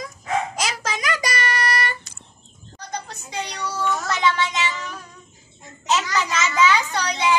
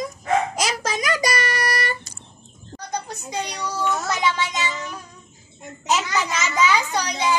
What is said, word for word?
empanada. So, tapos na yung palaman ng empanada. So,